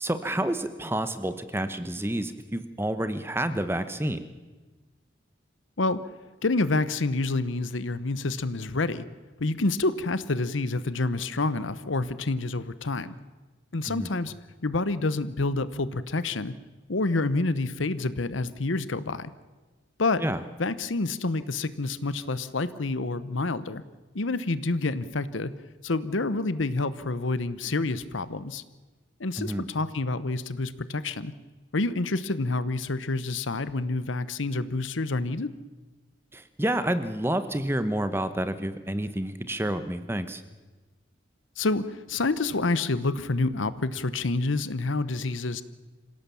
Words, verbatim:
So, how is it possible to catch a disease if you've already had the vaccine? Well, getting a vaccine usually means that your immune system is ready, but you can still catch the disease if the germ is strong enough or if it changes over time. And Mhm. sometimes your body doesn't build up full protection, or your immunity fades a bit as the years go by. But Yeah. vaccines still make the sickness much less likely or milder, even if you do get infected, so they're a really big help for avoiding serious problems. And since we're Mhm. talking about ways to boost protection, are you interested in how researchers decide when new vaccines or boosters are needed? Yeah, I'd love to hear more about that if you have anything you could share with me. Thanks. So, scientists will actually look for new outbreaks or changes in how diseases